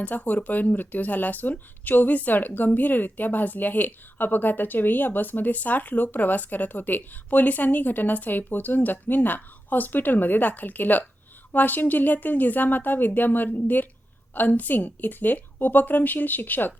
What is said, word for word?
जणांचा होरपळून मृत्यू झाला असून चोवीस जण गंभीररित्या भाजले आहे। अपघाताच्या वेळी या बसमध्ये साठ लोक प्रवास करत होते। पोलिसांनी घटनास्थळी पोहोचून जखमींना हॉस्पिटलमध्ये दाखल केलं। वाशिम जिल्ह्यातील जिजामाता विद्या मंदिर अनसिंग इथले उपक्रमशील शिक्षक